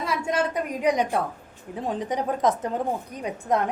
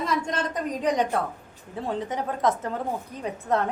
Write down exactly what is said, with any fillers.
കാണിച്ചിട്ട് വീഡിയോ അല്ല കേട്ടോ, ഇത് മുന്നേ തന്നെ ഇപ്പോൾ ഒരു കസ്റ്റമർ നോക്കി വെച്ചതാണ്.